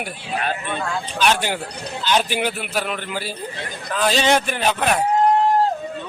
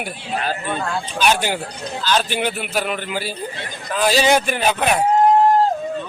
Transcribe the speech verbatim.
ಆರು ತಿಂಗಳದ ಆರು ತಿಂಗಳದ ಅಂತಾರ ನೋಡ್ರಿ ಮರಿ. ಏನ್ ಹೇಳ್ತೀರಿ ಅಪ್ಪರ?